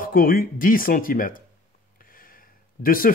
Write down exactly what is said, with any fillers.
parcouru dix centimètres. De ce